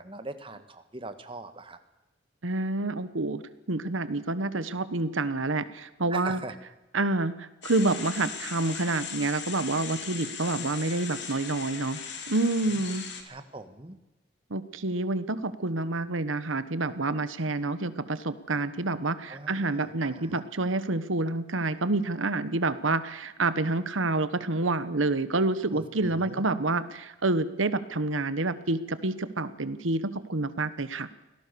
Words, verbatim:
เราได้ทานของที่เราชอบอะครับ อา โอ้โฮ ถึงขนาดนี้ก็น่าจะชอบจริงจังแล้วแหละ เพราะว่า อ่า คือแบบมาหัดทำขนาดเนี้ย แล้วก็แบบว่าวัตถุดิบก็แบบว่าไม่ได้แบบน้อย ๆ เนาะ อืม ครับผม โอเค วันนี้ต้องขอบคุณมาก ๆ เลยนะคะ ที่แบบว่ามาแชร์เนาะ เกี่ยวกับประสบการณ์ที่แบบว่า อา อาหารแบบไหนที่แบบช่วยให้ฟื้นฟูร่างกาย ก็มีทั้งอาหารที่แบบว่า อ่า เป็นทั้งคาวแล้วก็ทั้งหวานเลย ก็รู้สึกอวื่าอฮกินแล้วมันก็ึ แบบว่า เออ ได้แบบทำงานได้แบบกระปรี้กระเปร่าเต็มที่ ต้องขอบคุณมาก ๆ เลยค่ะ